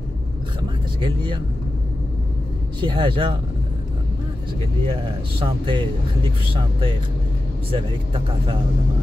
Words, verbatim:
ما عرفتش، قال لي شي حاجه ما عرفتش، قال لي الشانطي خليك في الشانطي بزاف عليك الثقافه ولا ما